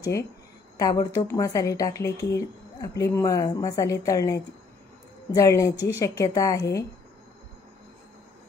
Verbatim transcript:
जे ताबडतोब मसाले टाकले की आपले म मसाले तळण्याची जळण्याची शक्यता आहे।